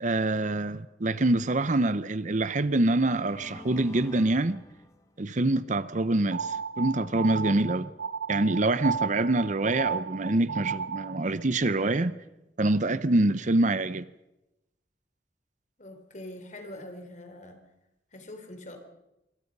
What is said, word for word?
آه لكن بصراحة أنا ال- اللي أحب إن أنا أرشحهولك جدا يعني الفيلم بتاع تراب الماس. الفيلم بتاع تراب الماس جميل أوي. يعني لو إحنا استبعدنا الرواية أو بما إنك مش ما ما قريتيش الرواية، فأنا متأكد إن الفيلم هيعجبك. اوكي، حلو قوي. ه... هشوفه ان شاء الله.